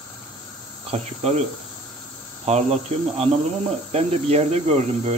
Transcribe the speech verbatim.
kaşıkları parlatıyor mu anlamadım ama ben de bir yerde gördüm böyle.